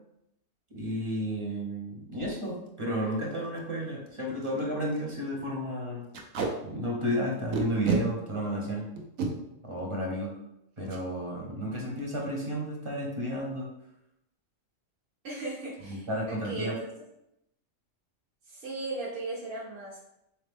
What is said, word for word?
Y, y eso, pero nunca he estado en una escuela. Siempre todo lo que aprendí ha sido de forma de autodidacta, viendo videos, tocando canciones o con amigos. Pero nunca he sentido esa presión de estar estudiando, de estar contra Ok, el tiempo. entonces sí, lo tuyo será más.